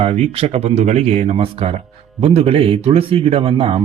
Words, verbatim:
ವೀಕ್ಷಕ ಬಂಧುಗಳಿಗೆ ನಮಸ್ಕಾರ. ಬಂಧುಗಳೇ, ತುಳಸಿ ಗಿಡವನ್ನ